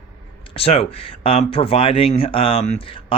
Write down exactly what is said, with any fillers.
So um, providing um,